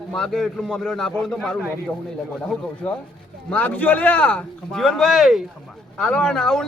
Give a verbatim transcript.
માગે એટલું મમ્મીનો ના પડું તો મારું નામ કહું નહીં લખોડા હું કહું છું માગજો લ્યા જીવનભાઈ હાલો આવું